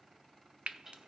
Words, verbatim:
(no speech)